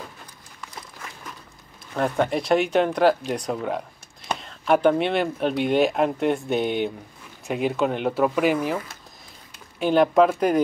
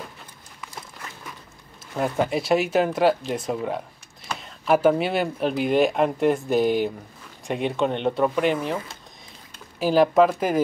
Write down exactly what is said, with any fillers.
Hasta echadito entra de sobrado. Ah, también me olvidé antes de seguir con el otro premio. En la parte de